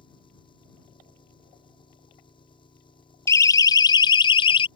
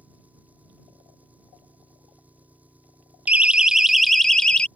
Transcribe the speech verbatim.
(no speech)